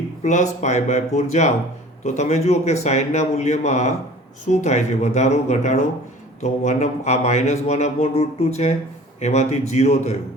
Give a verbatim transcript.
Plus pi by four જાઓ તો તમે જુઓ કે સાઇનના મૂલ્યમાં શું થાય છે, વધારો ઘટાડો. તો વન આ minus one upon root two છે, એમાંથી ઝીરો થયું.